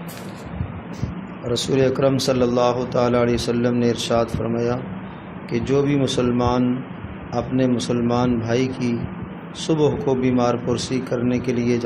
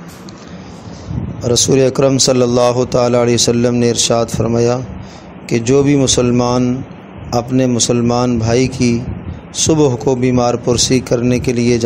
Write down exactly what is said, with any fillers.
रसूल अकरम सल्लल्लाहु ताला अलैहि वसल्लम ने इरशाद फरमाया कि जो भी मुसलमान अपने मुसलमान भाई की सुबह को बीमार पुरसी करने के लिए